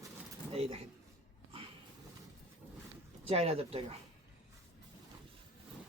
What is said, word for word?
এই দেখেন চার হাজার টাকা।